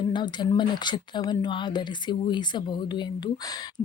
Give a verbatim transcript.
ನಾವು ಜನ್ಮ ನಕ್ಷತ್ರವನ್ನು ಆಧರಿಸಿ ಊಹಿಸಬಹುದು ಎಂದು